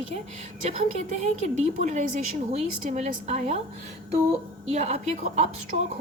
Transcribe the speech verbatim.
ठीक है। जब हम कहते हैं कि डीपोलराइजेशन हुई, स्टिमुलस आया, तो या आप ये को अप स्ट्रोक